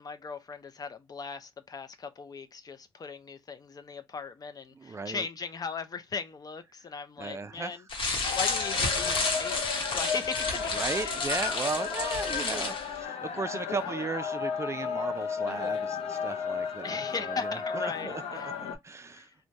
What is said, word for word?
My girlfriend has had a blast the past couple weeks just putting new things in the apartment and right. changing how everything looks, and I'm like, uh-huh. man, why do you even do this? Right? Yeah, well, yeah, you know. Of course, in a couple years, she'll be putting in marble slabs and stuff like that. So, yeah, yeah. Right.